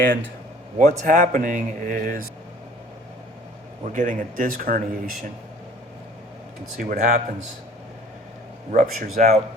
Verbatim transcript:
And what's happening is we're getting a disc herniation. You can see what happens. Ruptures out.